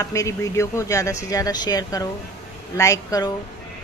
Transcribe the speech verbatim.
आप मेरी वीडियो को ज़्यादा से ज़्यादा शेयर करो, लाइक करो